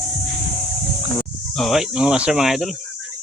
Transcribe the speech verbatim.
Alright mga master, mga idol,